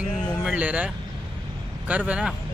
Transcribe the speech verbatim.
movement ले रहा है, कर्व है ना